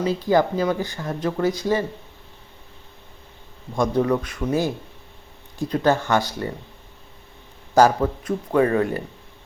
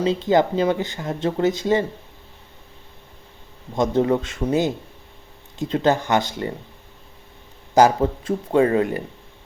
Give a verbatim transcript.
কি আপনি আমাকে সাহায্য করেছিলেন? ভদ্রলোক শুনে কিছুটা হাসলেন, তারপর চুপ করে রইলেন।